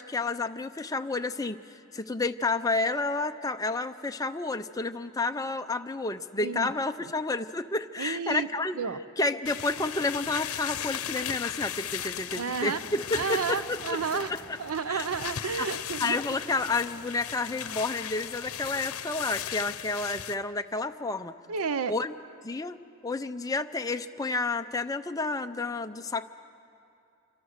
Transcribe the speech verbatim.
que elas abriam e fechavam o olho assim. Se tu deitava ela, ela, ela fechava o olho. Se tu levantava, ela abria o olho. Se deitava, ela fechava o olho. Isso. Era aquela... Que aí depois, quando tu levantava, ela ficava com o olho tremendo assim, ó. Aí eu falou que as bonecas Reborn deles é daquela época lá, que, ela, que elas eram daquela forma. É. Hoje em dia, hoje em dia tem, eles põem até dentro da, da, do saco